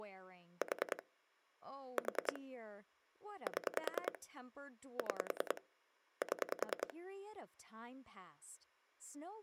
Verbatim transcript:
wearing. Oh dear, what a bad-tempered dwarf. A period of time passed. Snow